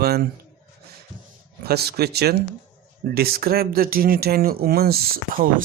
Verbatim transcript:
पण first question, describe the teeny tiny woman's house